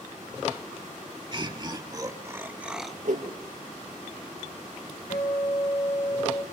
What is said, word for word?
(no speech)